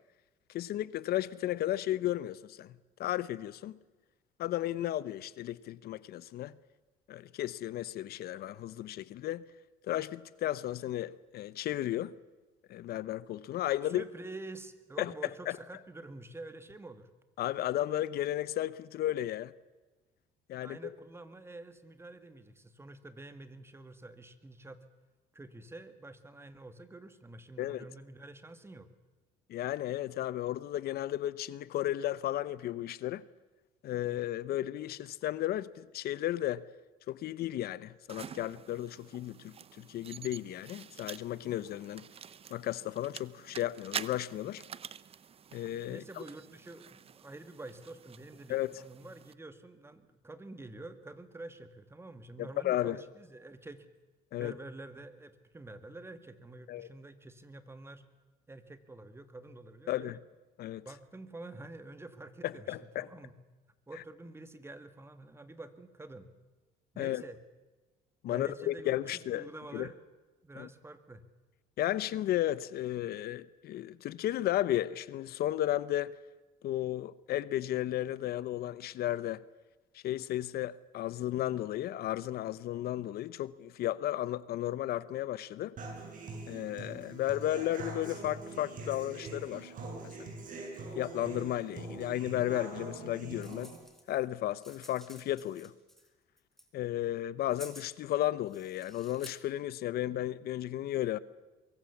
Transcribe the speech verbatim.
Kesinlikle tıraş bitene kadar şeyi görmüyorsun sen. Tarif ediyorsun. Adam eline alıyor işte elektrikli makinesini. Öyle kesiyor, mesiyor bir şeyler falan hızlı bir şekilde. Tıraş bittikten sonra seni e, çeviriyor. E, berber koltuğuna. Aynada... Sürpriz. Doğru, bu çok sakat bir durummuş ya. Öyle şey mi olur? Abi adamların geleneksel kültürü öyle ya. Yani ayna kullanma, e, müdahale edemeyeceksin. Sonuçta beğenmediğin bir şey olursa, iş gidişat kötüyse baştan ayna olsa görürsün ama şimdi evet. Bu durumda müdahale şansın yok. Yani evet abi, orada da genelde böyle Çinli, Koreliler falan yapıyor bu işleri. Ee, böyle bir iş sistemleri var. Şeyleri de çok iyi değil yani. Sanatkarlıkları da çok iyi değil. Türk, Türkiye gibi değil yani. Sadece makine üzerinden makasla falan çok şey yapmıyorlar, uğraşmıyorlar. Ee, Neyse bu yurt dışı ayrı bir bahis dostum. Benim de bir evet. Planım var. Gidiyorsun lan, kadın geliyor, kadın tıraş yapıyor, tamam mı? Şimdi normalde erkek evet. Berberlerde hep bütün berberler erkek ama yurt evet. Dışında kesim yapanlar erkek de olabiliyor, kadın da olabiliyor. Tabii. Evet. Baktım falan, hani önce fark etmemiştim tamam mı? Oturdum, birisi geldi falan falan. Ha, bir baktım kadın. Neyse. Evet. Bana da gelmişti. Biraz farklı. Yani şimdi evet, e, e, Türkiye'de de abi şimdi son dönemde bu el becerilerine dayalı olan işlerde şey sayısı azlığından dolayı, arzın azlığından dolayı çok fiyatlar an- anormal artmaya başladı. E, berberlerde böyle farklı farklı davranışları var. Mesela fiyatlandırma ile ilgili. Aynı berber bile mesela gidiyorum ben. Her defasında bir farklı bir fiyat oluyor. Ee, bazen düştüğü falan da oluyor yani. O zaman da şüpheleniyorsun ya, benim ben bir öncekinde niye öyle